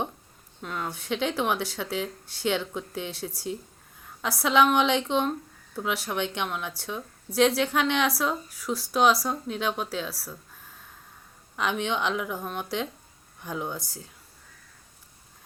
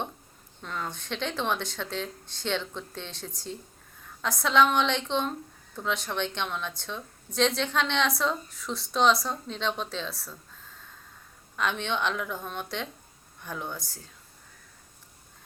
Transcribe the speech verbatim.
সেটাই তোমাদের সাথে শেয়ার করতে এসেছি। আসসালামু আলাইকুম, তোমরা সবাই কেমন আছো? যে যেখানে আছো সুস্থ আছো, নিরাপদে আছো। আমিও আল্লাহর রহমতে ভালো আছি।